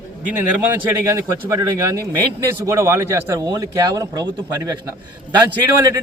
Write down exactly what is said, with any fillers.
దీన్ని నిర్మాణం చేయడం కానీ ఖర్చు పెట్టడం కానీ మెయింటెనెన్స్ కూడా వాళ్ళు చేస్తారు. ఓన్లీ కేవలం ప్రభుత్వం పర్యవేక్షణ. దాన్ని చేయడం వల్ల